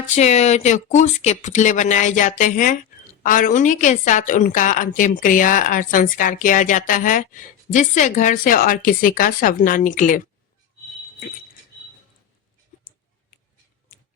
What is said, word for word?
कुश के पुतले बनाए जाते हैं और उन्हीं के साथ उनका अंतिम क्रिया और संस्कार किया जाता है, जिससे घर से और किसी का शव ना निकले।